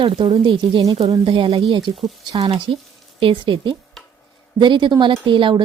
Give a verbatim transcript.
तडतडून द्यायची, जेणेकरून दह्यालाही याची खूप छान अशी टेस्ट येते. जरी ते तुम्हाला तेल आवडत